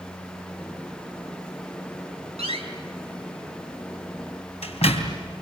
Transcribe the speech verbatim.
(no speech)